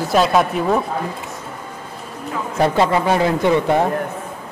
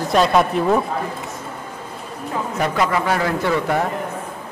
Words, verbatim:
चाय खाती है वो, सबका अपना अपना एडवेंचर होता है।